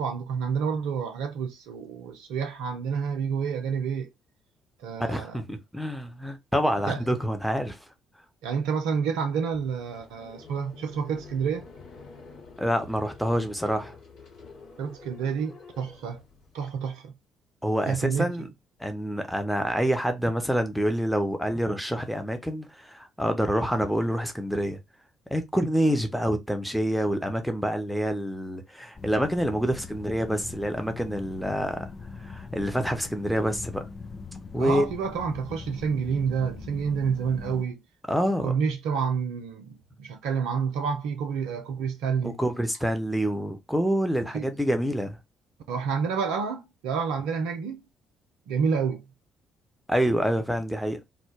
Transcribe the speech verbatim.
عندكم احنا عندنا برضو حاجات والس- والسياح عندنا بيجوا ايه اجانب ايه. انت طبعا يعني عندكم انا عارف. يعني انت مثلا جيت عندنا ال- اسمه ده، شفت مكتبة اسكندرية؟ لا ما روحتهاش بصراحة. مكتبة اسكندرية دي تحفة، تحفة تحفة. هو فيها كمية. اساسا ان انا اي حد مثلا بيقول لي، لو قال لي رشح لي اماكن اقدر اروح، انا بقول له روح اسكندريه. الكورنيش بقى والتمشيه والاماكن بقى اللي هي ال... الاماكن اللي موجوده في اسكندريه، بس اللي هي الاماكن ال- اللي فاتحه في اسكندريه بس بقى. و اه في بقى طبعا انت هتخش لسان جليم، ده لسان جليم ده من زمان قوي. اه كورنيش طبعا مش هتكلم عنه، طبعا في كوبري آه، كوبري ستانلي. وكوبري ستانلي وكل الحاجات دي جميله. اه احنا عندنا بقى القلعة، القلعة اللي عندنا هناك دي جميلة قوي. ايوه ايوه فعلا دي حقيقه.